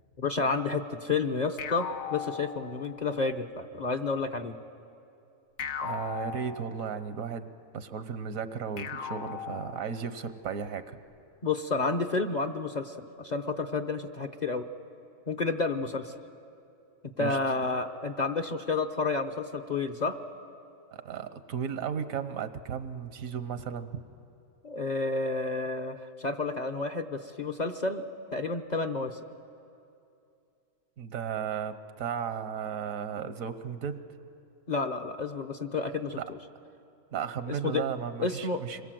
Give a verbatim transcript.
يا باشا، عندي حتة فيلم يا اسطى لسه شايفه من يومين كده فاجر، لو عايزني اقول لك عليه. آه، يا ريت والله. يعني الواحد مسؤول في المذاكرة والشغل، فعايز يفصل بأي حاجة. بص، انا عندي فيلم وعندي مسلسل عشان الفترة اللي فاتت دي انا شفت حاجات كتير قوي. ممكن نبدأ بالمسلسل. انت قشطة. انت عندكش مشكلة ده تتفرج على مسلسل طويل، صح؟ آه، طويل قوي. كام قد كام سيزون مثلا؟ اه... مش عارف اقول لك على انه واحد، بس في مسلسل تقريبا ثمانية مواسم. ده بتاع ذا ووكينج ديد؟ لا لا لا، اصبر بس، انت اكيد ما شفتوش. لا لا، اسمه أخمنه ده. دي ما- ماليش اسمه مش